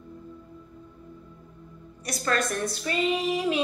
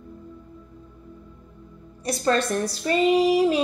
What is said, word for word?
This person is screaming.